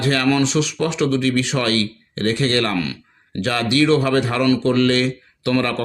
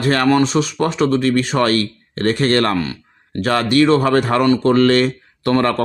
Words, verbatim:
মাঝে এমন সুস্পষ্ট দুটি বিষয় রেখে গেলাম যা দৃঢ়ভাবে ধারণ করলে তোমরা